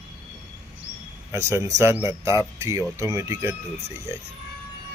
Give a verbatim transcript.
આ સંસારના તાપથી ઓટોમેટિક જ દૂર થઈ જાય છે.